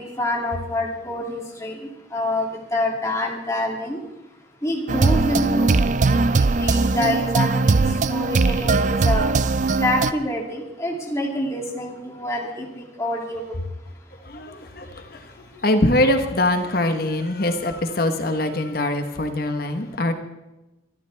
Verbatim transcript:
big fan of hardcore history uh, with uh, Dan Carlin. He goes into deep dives and his storytelling is uh, captivating. It's like listening to an epic audiobook. I've heard of Don Carlin. His episodes are legendary for their length. Are